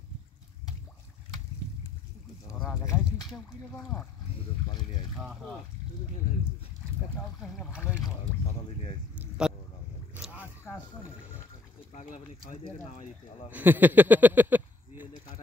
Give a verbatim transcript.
Orang ada guys sistem kira banget. Udah paling dia. Ah ah. Kita usahanya ভালোই হয়। সাদালি নিয়ে আইছি। আজ কাজ করে। পাগলা পানি খাওয়াই দিয়ে নামাই দিতে।